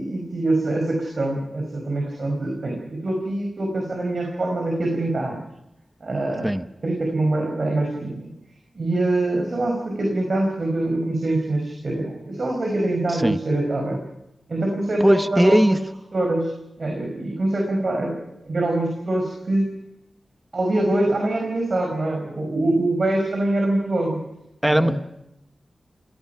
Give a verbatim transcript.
E tinha essa, essa questão, essa também questão de, bem, eu estou aqui, estou a pensar na minha reforma daqui a trinta anos. Uh, trinta que não vai, vai mais trinta. E, uh, sei lá, daqui a trinta anos, quando eu comecei a investir neste sistema, eu sei lá, daqui a trinta anos, este sistema está aberto. Então comecei a pois, comprar é isso. Produtoras, é, e comecei a comprar, a ver algumas produtoras que, ao dia dois, amanhã ninguém sabe, não é? O, o, o B E S também era muito bom. Era muito.